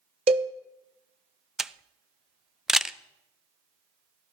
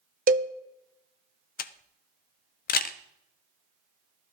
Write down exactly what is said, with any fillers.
(no speech)